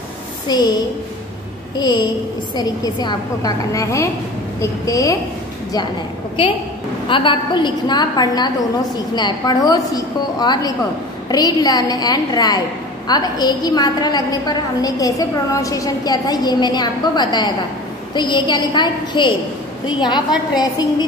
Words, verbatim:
से ए, इस तरीके से आपको क्या करना है, लिखते जाना है। ओके, अब आपको लिखना पढ़ना दोनों सीखना है। पढ़ो, सीखो और लिखो। Read, learn and right. अब ए की मात्रा लगने पर हमने कैसे प्रोनाउंसिएशन किया था ये मैंने आपको बताया था। तो ये क्या लिखा है, खेत। तो यहाँ पर ट्रेसिंग भी